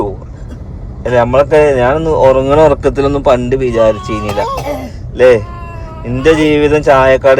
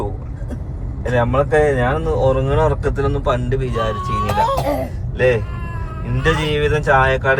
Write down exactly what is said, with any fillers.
നമ്മളൊക്കെ ഞാനൊന്ന് ഉറങ്ങണ ഉറക്കത്തിലൊന്നും പണ്ട് വിചാരിച്ചില്ല അല്ലേ. എന്റെ ജീവിതം ചായക്കട